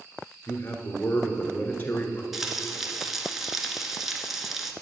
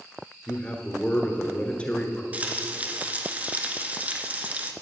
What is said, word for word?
You have the word of the hereditary earl.